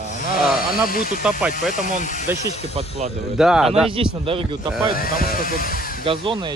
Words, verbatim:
Она, а... она будет утопать, поэтому он дощечкой подкладывает. Да, она да. и здесь на дороге утопает, потому что тут газоны